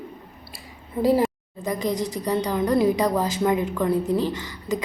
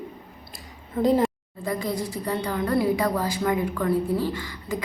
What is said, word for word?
ನೋಡಿ ನಾನು ಅರ್ಧ ಕೆ ಜಿ ಚಿಕನ್ ತೊಗೊಂಡು ನೀಟಾಗಿ ವಾಶ್ ಮಾಡಿ ಇಟ್ಕೊಂಡಿದ್ದೀನಿ. ಅದಕ್ಕೆ